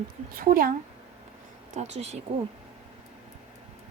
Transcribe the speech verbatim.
소량 짜주시고